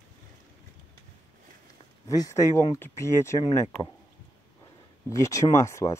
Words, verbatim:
Wy z tej łąki pijecie mleko. Jecie masła.